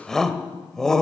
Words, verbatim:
(no speech)